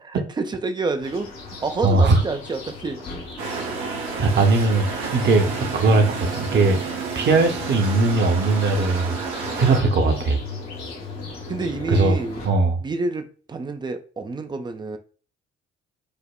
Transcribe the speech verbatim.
대추 땡겨가지고 아 허도 어. 맛있지 않지 어차피. 아니면 이게 그걸 어떻게 피할 수 있느냐 없느냐를 생각할 것 같아. 근데 이미 그래서 어 미래를 봤는데 없는 거면은